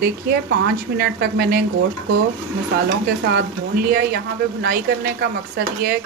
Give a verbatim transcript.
देखिए पाँच मिनट तक मैंने गोश्त को मसालों के साथ भून लिया। यहाँ पे भुनाई करने का मकसद ये है